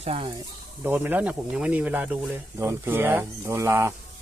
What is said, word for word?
ใช่โดนไปแล้วเนี่ยผมยังไม่มีเวลาดูเลยโดนคือโดนลา